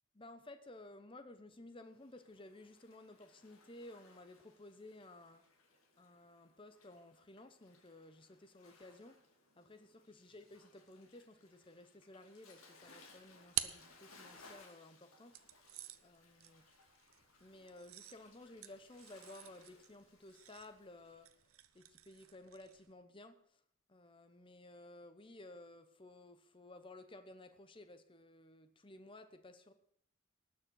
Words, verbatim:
Bah, en fait, euh, moi, quand je me suis mise à mon compte, parce que j'avais eu justement une opportunité, on m'avait proposé un, un poste en freelance, donc euh, j'ai sauté sur l'occasion. Après, c'est sûr que si j'avais pas eu cette opportunité, je pense que je serais restée salariée parce que ça reste quand même une instabilité financière euh, importante. Euh, mais euh, jusqu'à maintenant, j'ai eu de la chance d'avoir euh, des clients plutôt stables euh, et qui payaient quand même relativement bien. Euh, mais euh, oui, euh, faut, faut avoir le cœur bien accroché parce que tous les mois, t'es pas sûr